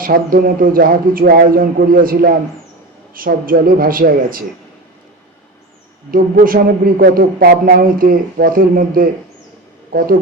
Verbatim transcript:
সাধ্যমতো যাহা কিছু আয়োজন করিয়াছিলাম সব জলে ভাসিয়া গেছে। দ্রব্য সামগ্রী কতক পাবনা হইতে পথের মধ্যে কতক